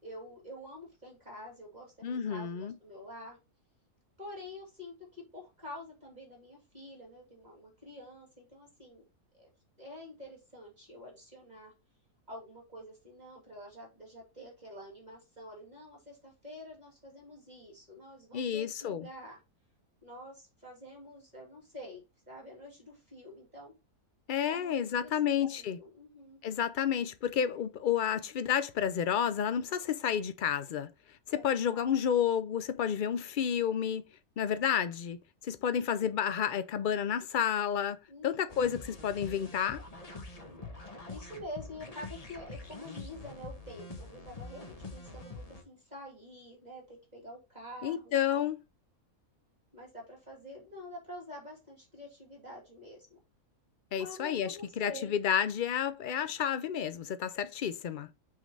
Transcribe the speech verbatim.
Eu, eu amo ficar em casa, eu gosto da minha casa, eu gosto Uhum. do meu lar. Porém, eu sinto que por causa também da minha filha, né, eu tenho uma uma criança, então assim, é é interessante eu adicionar alguma coisa assim, não, para ela já já ter aquela animação ali, não, a sexta-feira nós fazemos isso, nós vamos a esse Isso. lugar, nós fazemos, eu não sei, sabe, a noite do filme, então, é É, mais nesse ponto. exatamente. Uhum. Exatamente, porque o o a atividade prazerosa, ela não precisa ser sair de casa. Você pode jogar um Exato. jogo, você pode ver um filme, não é verdade? Vocês podem fazer barra eh, cabana na sala, tanta coisa que Uhum. vocês podem inventar. Isso mesmo, e acaba que economiza, né, o tempo, porque eu estava realmente pensando muito, assim, em sair, né, ter que pegar o carro e tal. Então Mas dá para fazer não, dá para usar bastante criatividade mesmo. É Ah, isso mas aí, eu acho que gostei. criatividade é a é a chave mesmo, você tá certíssima.